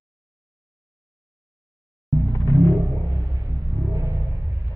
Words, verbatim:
(no speech)